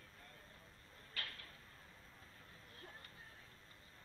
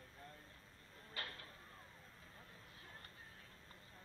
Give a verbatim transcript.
(no speech)